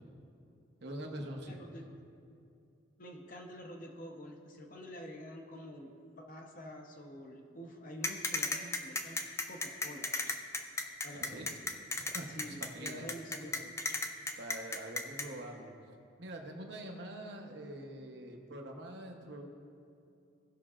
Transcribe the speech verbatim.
Es una canción, El sí. arroz de- Me encanta el arroz de coco, en especial cuando le agregan como pasas o, uff, hay unos que le agregan que le echan Coca-Cola al arroz. Sí. Así, Está queda fino. delicioso. Para, habría que probarlo. Mira, tengo una llamada eh, programada dentro